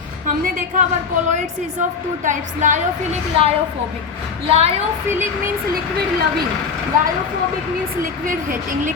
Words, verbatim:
हमने देखा our colloids is of two types, lyophilic, lyophobic. Lyophilic means liquid loving, lyophobic means liquid hating.